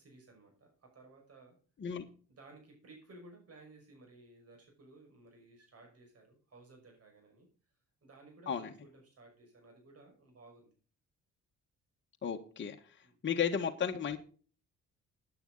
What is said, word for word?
Series అన్నమాట. ఆ తర్వాత మిమ్మల్ దానికి ప్రీక్వెల్ గూడా ప్లాన్ జేసి మరి దర్శకులు మరి స్టార్ట్ జేశారు. 'హౌస్ ఆఫ్ ద డ్రాగన్' అని. దాన్ని కూడా నేను అవునండి. చూడడం స్టార్ట్ చేశాను. అది గూడా బాగుంది. ఓకే. హ్మ్. మీకైతే మొత్తానికి మం